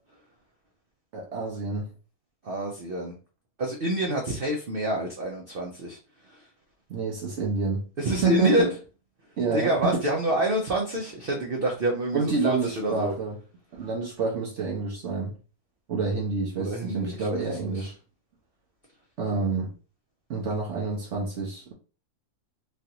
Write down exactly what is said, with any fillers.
Äh, Asien. Asien. Also Indien hat safe mehr als einundzwanzig. Nee, es ist Indien. Ist es Indien? Ja. Digga, was? Die haben nur einundzwanzig? Ich hätte gedacht, die haben irgendwie Und so die vierzig oder so. Landessprache. Landessprache müsste Englisch sein. Oder Hindi, ich weiß Oder es nicht, aber Hindi, ich ich glaube weiß eher es Englisch. nicht. Ähm, und dann noch einundzwanzig.